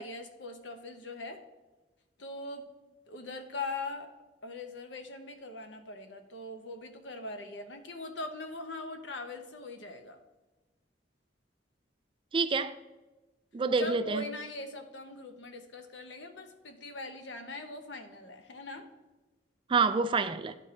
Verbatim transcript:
Highest post office जो है, तो उधर का रिजर्वेशन भी करवाना पड़ेगा, तो वो भी तो करवा रही है ना कि वो तो अपने वो हाँ वो ट्रैवल से हो ही जाएगा। ठीक है, वो देख लेते हैं। कोई ना, ये सब तो हम ग्रुप में डिस्कस कर लेंगे, बस स्पीति वैली जाना है वो फाइनल है है ना? हाँ वो फाइनल है।